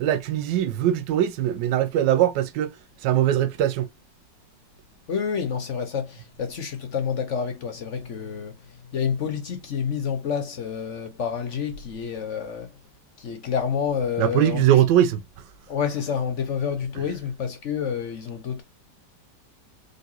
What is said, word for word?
la Tunisie veut du tourisme, mais n'arrive plus à l'avoir parce que ça a mauvaise réputation. Oui, oui, oui, non, c'est vrai, ça. Là-dessus, je suis totalement d'accord avec toi. C'est vrai que il y a une politique qui est mise en place euh, par Alger qui est, euh, qui est clairement. La euh, politique en du zéro dé- tourisme. Ouais, c'est ça, en défaveur du tourisme parce que euh, ils ont d'autres